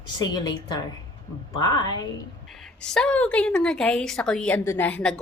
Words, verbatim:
See you later. Bye! So, ganyan na nga guys. Ako yung ando na nag